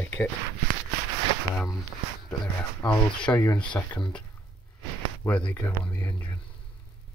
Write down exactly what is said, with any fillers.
it. Um, but there we are. I'll show you in a second where they go on the engine.